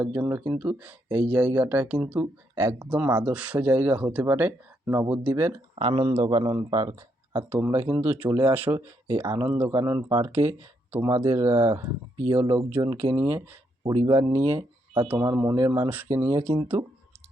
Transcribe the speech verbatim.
তার জন্য কিন্তু এই জায়গাটা কিন্তু একদম আদর্শ জায়গা হতে পারে নবদ্বীপের আনন্দকানন পার্ক। আর তোমরা কিন্তু চলে আসো এই আনন্দকানন পার্কে তোমাদের প্রিয় লোকজনকে নিয়ে, পরিবার নিয়ে বা তোমার মনের মানুষকে নিয়ে কিন্তু